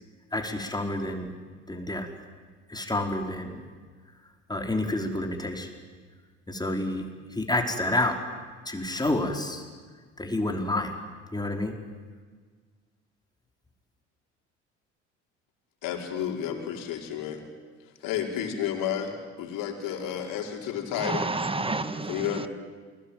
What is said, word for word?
actually stronger than, than death. It's stronger than uh, any physical limitation. And so he, he acts that out to show us that he wasn't lying. You know what I mean? Absolutely. I appreciate you, man. Hey, peace, Nehemiah. Would you like to uh, answer to the title? You know?